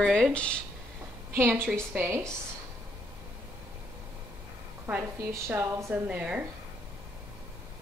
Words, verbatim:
storage, pantry space. Quite a few shelves in there.